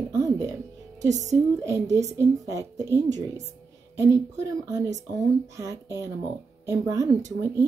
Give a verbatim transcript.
on them to soothe and disinfect the injuries. And he put him on his own pack animal and brought him to an inn.